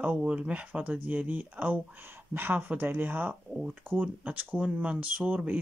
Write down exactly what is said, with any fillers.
او المحفظة ديالي او نحافظ عليها وتكون تكون منصور بإذن